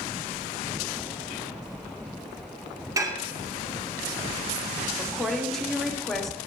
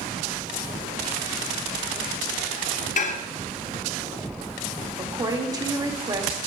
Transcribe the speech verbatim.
According to your request,